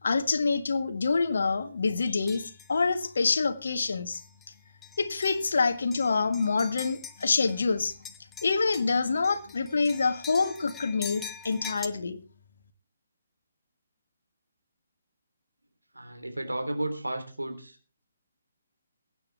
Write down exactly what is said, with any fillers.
alternative during our busy days or a special occasions. It fits like into our modern schedules, even it does not replace our home cooked meals entirely. And if I talk about fast foods,